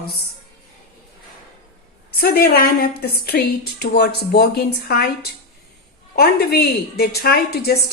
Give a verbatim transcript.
So they ran up the street towards Boggin's height. On the way, they tried to just